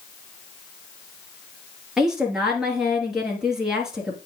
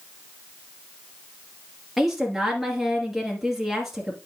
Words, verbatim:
I used to nod my head and get enthusiastic